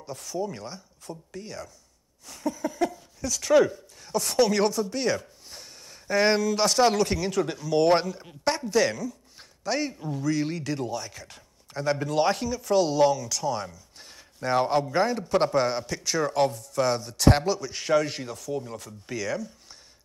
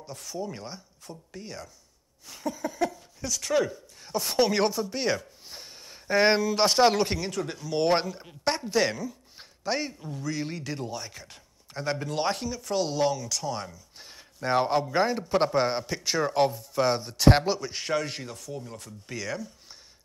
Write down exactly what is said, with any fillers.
the formula for beer. It's true, a formula for beer. And I started looking into it a bit more, and back then, they really did like it. And they've been liking it for a long time. Now, I'm going to put up a, a picture of uh, the tablet which shows you the formula for beer.